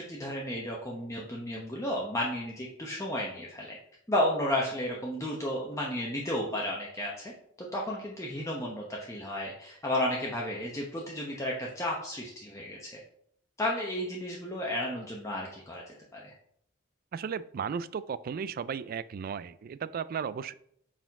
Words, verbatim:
যদি ধরেন এইরকম নতুন নিয়মগুলো মানিয়ে নিতে একটু সময় নিয়ে ফেলে বা অন্যরা আসলে এরকম দ্রুত মানিয়ে নিতেও পারে অনেকে আছে। তো তখন কিন্তু হীনমন্যতা ফিল হয়। আবার অনেকে ভাবে যে প্রতিযোগিতার একটা চাপ সৃষ্টি হয়ে গেছে। তাহলে এই জিনিসগুলো এড়ানোর জন্য আর কি করা যেতে পারে? আসলে মানুষ তো কখনোই সবাই এক নয়। এটা তো আপনার অবশ্যই